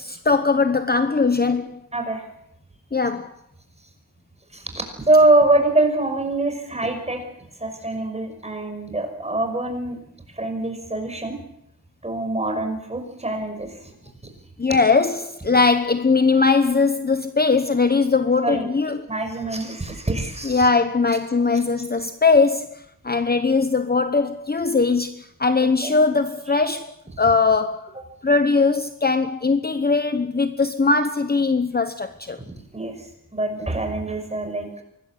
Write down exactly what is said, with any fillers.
Let's talk about the conclusion. Okay. Yeah. So, vertical farming is high tech, sustainable, and urban friendly solution to modern food challenges. Yes, like it minimizes the space, reduce the water Sorry, use. maximum space. Yeah, it maximizes the space and reduce the water usage and ensure the fresh uh, produce can integrate with the smart city infrastructure. Yes, but the challenges are like